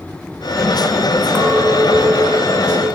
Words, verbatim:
(no speech)